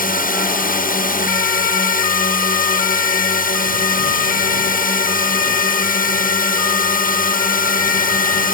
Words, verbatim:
(no speech)